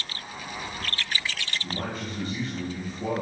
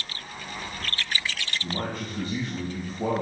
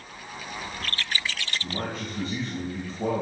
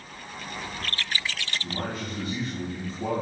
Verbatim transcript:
Ouais, juste le six, je me dis une fois.